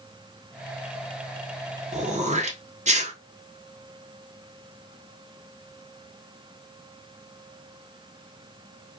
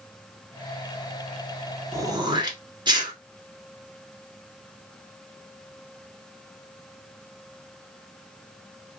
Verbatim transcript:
(no speech)